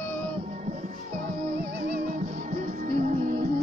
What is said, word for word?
(no speech)